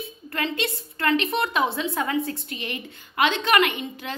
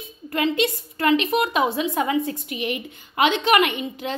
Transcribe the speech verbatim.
twenty-four thousand seven hundred sixty-eight. அதுக்கான interest